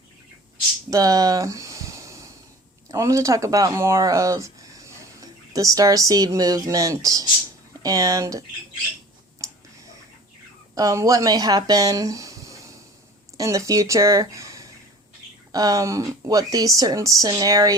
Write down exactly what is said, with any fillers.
the I wanted to talk about more of the Starseed movement and um, what may happen in the future, um, what these certain scenarios